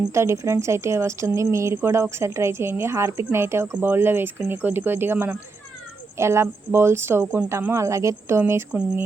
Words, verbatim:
ఎంత డిఫరెన్స్ అయితే వస్తుంది. మీరు కూడా ఒకసారి ట్రై చేయండి. హార్పిక్ని అయితే ఒక బౌల్లో వేసుకుని కొద్ది కొద్దిగా మనం ఎలా బౌల్స్ తోముకుంటామో అలాగే తోమేసుకుని